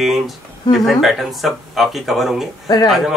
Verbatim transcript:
Range, different pattern सब आपके cover होंगे। आज हम